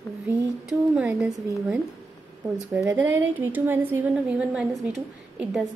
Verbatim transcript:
v two minus v one whole square. Whether I write v two minus v one or v one minus v two, it does